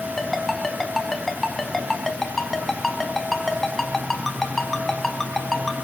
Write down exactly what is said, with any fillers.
(no speech)